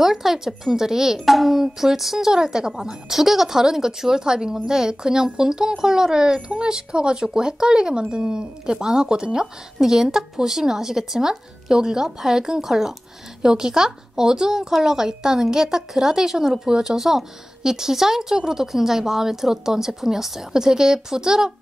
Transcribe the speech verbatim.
듀얼 타입 제품들이 좀 불친절할 때가 많아요. 두 개가 다르니까 듀얼 타입인 건데 그냥 본통 컬러를 통일시켜가지고 헷갈리게 만든 게 많았거든요. 근데 얘는 딱 보시면 아시겠지만 여기가 밝은 컬러, 여기가 어두운 컬러가 있다는 게 딱 그라데이션으로 보여져서 이 디자인적으로도 굉장히 마음에 들었던 제품이었어요. 되게 부드럽고